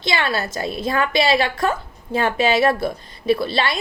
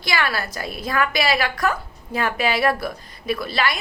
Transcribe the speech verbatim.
क्या आना चाहिए, यहाँ पे आएगा ख, यहाँ पे आएगा ग। देखो लाइन